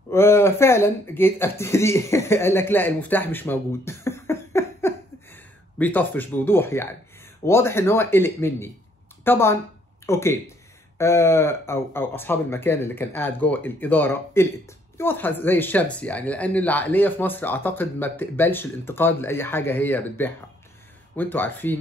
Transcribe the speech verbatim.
فعلا جيت ابتدي قال لك لا المفتاح مش موجود. بيطفش بوضوح يعني، واضح ان هو قلق مني طبعا. اوكي او او اصحاب المكان اللي كان قاعد جوه الاداره قلقت، واضحه زي الشمس يعني، لان العقليه في مصر اعتقد ما بتقبلش الانتقاد لاي حاجه هي بتبيعها، وانتوا عارفين